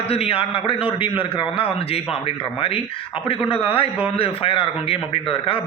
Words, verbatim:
நீ ஆடினா கூட இன்னொரு டீமில் இருக்கிறவன் தான் வந்து ஜெயிப்பான் அப்படின்ற மாதிரி அப்படி கொண்டு வந்தால் தான் இப்போ வந்து ஃபயராக இருக்கும் கேம் அப்படின்றதுக்காக